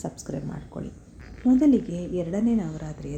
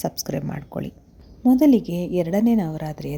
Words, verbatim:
Subscribe ಮಾಡ್ಕೊಳ್ಳಿ. ಮೊದಲಿಗೆ ಎರಡನೇ ನವರಾತ್ರಿಯ